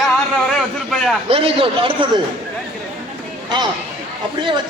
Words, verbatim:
Very good. அடுத்தது அப்படியே